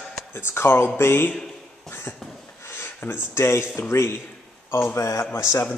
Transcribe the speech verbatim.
It's Coral B, and it's day three of uh, my seven